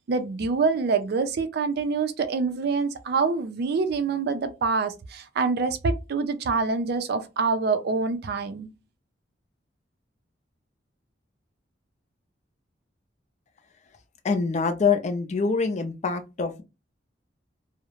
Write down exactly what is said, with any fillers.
The dual legacy continues to influence how we remember the past and respect to the challenges of our own time. Another enduring impact of